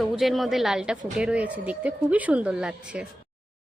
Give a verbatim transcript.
সবুজের মধ্যে লালটা ফুটে রয়েছে, দেখতে খুবই সুন্দর লাগছে।